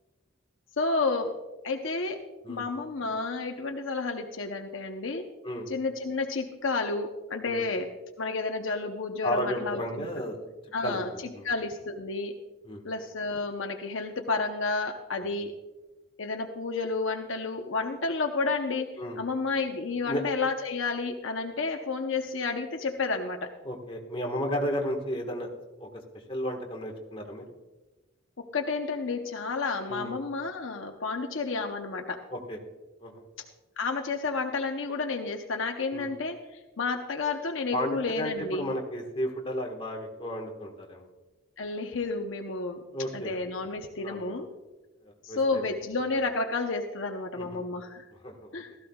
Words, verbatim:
So, అయితే మా హ్మ్. అమ్మమ్మ ఎటువంటి సలహాలిచ్చేదంటే అండి, హ్మ్. చిన్న చిన్న చిట్కాలు అంటే హ్మ్. మనకేదైనా జలుబు, జ్వరం అట్లా ఆరోగ్యపరంగా వచ్చినప్పుడు ఆ! చిట్కాలిస్తుంది. హ్మ్. చిట్కాలిస్తుంది. హ్మ్. ప్లస్ మనకి హెల్త్ పరంగా అది ఏదైనా పూజలు, వంటలు వంటల్లో కూడా అండి హ్మ్. అమ్మమ్మ ఇది ఈ నే వంట ఎలా చేయాలి అనంటే ఫోను జేసి అడిగితే చెప్పేదన్నమాట. ఓకే. మీ అమ్మమ్మ గారి దగ్గర నుంచి ఏదన్నా ఒక స్పెషల్ వంటకం నేర్చుకున్నారా మీరు? ఒక్కటేంటండి చాలా. మా హ్మ్. అమ్మమ్మ పాండిచ్చేరి ఆమనమాట. ఓకే. ఆహా! ఆమె చేసే వంటలన్నీ గూడా నేను జేస్తా. హ్మ్. నాకేందంటే మా అత్తగారితో నేనెక్కువ పాండిచ్చేరి అంటే లేనండి. ఇప్పుడు మనకి సీ ఫుడ్ అలాగా బాగా ఎక్కువ వండుతూ ఉంటారేమో. లేదు. మేము ఓకే. అంటే ఓకే. నాన్ వెజ్ నాన్ తినము. వెజ్. ఆహ్, సో, వెజిటేరియన్. వెజ్‌లోనే రకరకాలు చేస్తదనమాట మా హుహు. అమ్మమ్మ. ఓకే.